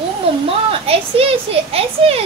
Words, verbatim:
ओ मम्मा ऐसे ऐसे ऐसे